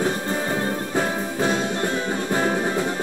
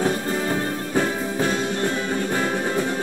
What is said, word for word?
(no speech)